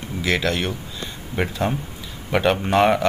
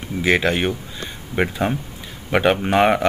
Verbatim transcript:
gate IO bit thumb, but अब ना